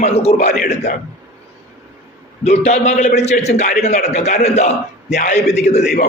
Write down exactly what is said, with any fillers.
വന്ന് കുർബാന എടുക്കാം. ദുഷ്ടാത്മാക്കളെ വിളിച്ചഴിച്ചും കാര്യങ്ങൾ നടക്കാം. കാരണം എന്താ? ന്യായം വിധിക്കുന്ന ദൈവം